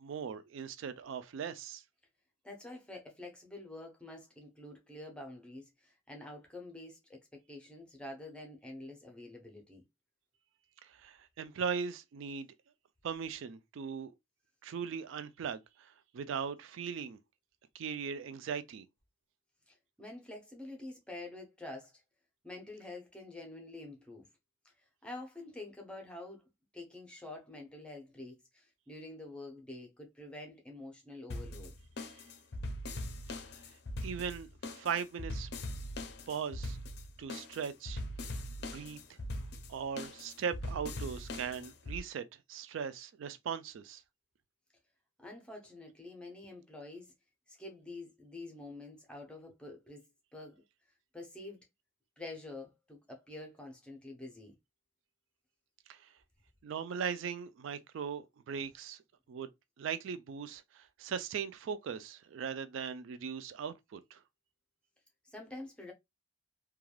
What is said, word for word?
more instead of less. That's why fe- flexible work must include clear boundaries and outcome based expectations rather than endless availability. Employees need permission to truly unplug without feeling career anxiety. When flexibility is paired with trust, mental health can genuinely improve. I often think about how taking short mental health breaks during the workday could prevent emotional overload. Even five minutes pause to stretch, breathe, or step outdoors can reset stress responses. Unfortunately, many employees skip these, these moments out of a per, pres- per, perceived pressure to appear constantly busy. Normalizing micro breaks would likely boost sustained focus rather than reduced output. Sometimes